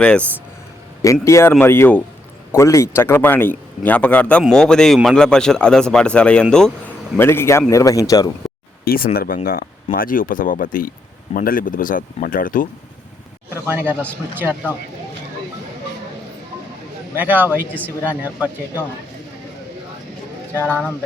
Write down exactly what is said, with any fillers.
Race NTR మరియు కొల్లి చక్రపాణి జ్ఞాపకార్థం మోపదేవి మండల పరిషత్ ఆదర్శ పాఠశాల యందు మెడికల్ క్యాంప్ నిర్వహించారు. ఈ సందర్భంగా మాజీ ఉపసభాపతి మండలి బుద్ధప్రసాద్ మాట్లాడుతూ చక్రపాణి గారి స్మృత్యార్థం మెగా వైద్య శిబిరాన్ని ఏర్పాటు చేయడం చాలా ఆనందం.